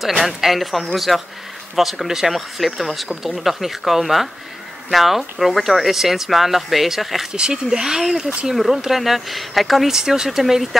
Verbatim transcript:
En aan het einde van woensdag was ik hem dus helemaal geflipt en was ik op donderdag niet gekomen. Nou, Roberto is sinds maandag bezig. Echt, je ziet hem de hele tijd zie hem rondrennen. Hij kan niet stilzitten en mediteren.